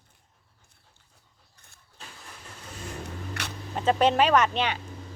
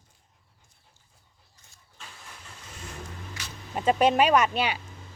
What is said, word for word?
มันจะเป็นไหมหวัดเนี่ย